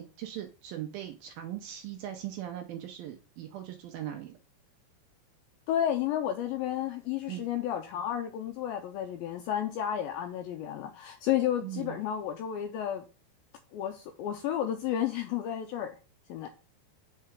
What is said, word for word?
就是准备长期在新西兰那边，就是以后就住在那里了。对，因为我在这边一是时间比较长，二是工作呀都在这边，三家也安在这边了，所以就基本上我周围的我所我所有的资源现在都在这儿。现在